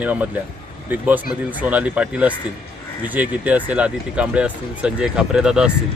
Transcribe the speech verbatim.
सिनेमामधल्या big बॉसमधील Sonali Patil असतील, विजय गीते असेल, आदिती कांबळे असतील, संजय खापरेदादा असतील,